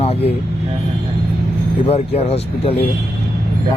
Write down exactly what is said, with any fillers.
আগে এবার কেয়ার হসপিটালে